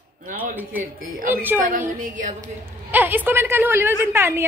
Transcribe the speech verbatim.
होली खेल के अब इसका रंग नहीं गया तो फिर इसको मैंने कल होली वाले दिन पहनी है।